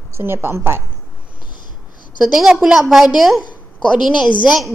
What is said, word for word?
So, ni dapat empat. So, tengok pula pada koordinat Z